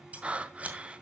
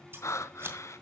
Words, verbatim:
(no speech)